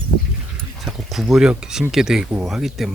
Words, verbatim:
자꾸 구부려 심게 되고 하기 때문에